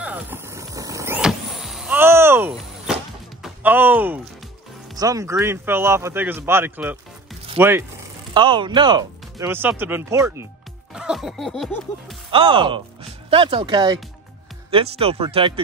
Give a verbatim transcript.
Oh! Oh! Some green fell off. I think it was a body clip. Wait. Oh, no. It was something important. Oh! Oh! That's okay. It's still protected.